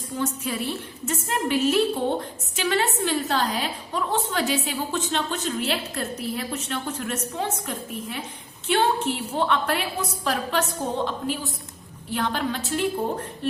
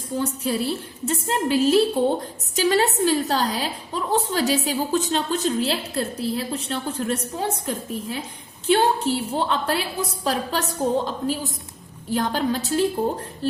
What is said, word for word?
response theory, जिसमें बिल्ली को स्टिमुलस मिलता है और उस वजह से वो कुछ ना कुछ रिएक्ट करती है, कुछ ना कुछ रिस्पॉन्स करती है, क्योंकि वो अपने उस पर्पस को, अपनी उस यहाँ पर मछली को